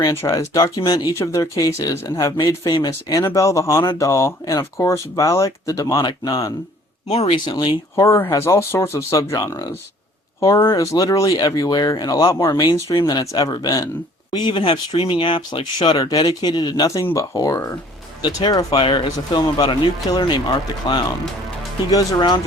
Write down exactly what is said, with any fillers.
franchise document each of their cases and have made famous Annabelle the Haunted Doll and of course Valak the Demonic Nun. More recently, horror has all sorts of subgenres. Horror is literally everywhere and a lot more mainstream than it's ever been. We even have streaming apps like Shudder dedicated to nothing but horror. The Terrifier is a film about a new killer named Art the Clown. He goes around